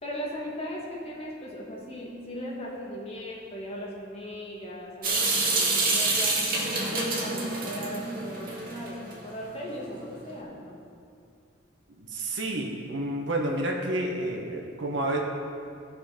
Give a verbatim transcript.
Pero las amistades que tienes, pues, o sea, sí, sí les das seguimiento y hablas con ellas, ¿sabes? Y obviamente intentas mejorar tu, ¿sabes? Mejorarte y eso es lo que sea, ¿no? Sí, mm, bueno, mira que eh, como a ver,